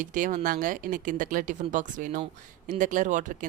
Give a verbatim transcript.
கிட்டே வந்தாங்க. எனக்கு இந்த கலர் டிஃபன் பாக்ஸ் வேணும், இந்த கலர் வாட்டர் கேன்